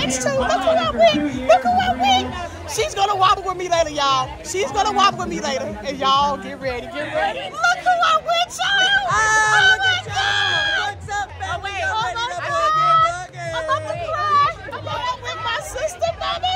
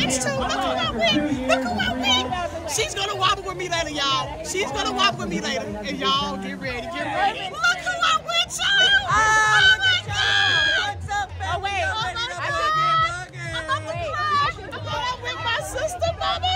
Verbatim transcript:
So look who I'm with. Look who I'm with. She's gonna wobble with me later, y'all. She's gonna wobble with me later. And y'all get ready, get ready. Look who I'm with, y'all. Oh, oh my God. What's up, baby? Oh my God. I'm about to cry. I'm all with my sister, mama.